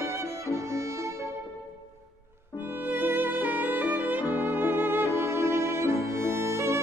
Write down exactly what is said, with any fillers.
(no speech)